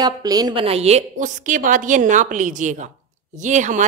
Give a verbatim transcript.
आप प्लेन बनाइए, उसके बाद ये नाप लीजिएगा। ये हमारा